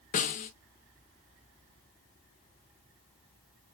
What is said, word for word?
(no speech)